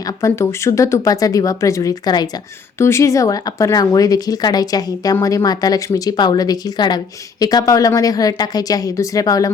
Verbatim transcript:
आपण तो शुद्ध तुपाचा दिवा प्रज्वलित करायचा। तुळशीजवळ आपण रांगोळी देखील काढायची आहे, त्यामध्ये माता लक्ष्मीची पावलं देखील काढावी। एका पावलामध्ये हळद टाकायची आहे, दुसऱ्या पावला